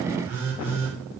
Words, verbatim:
(no speech)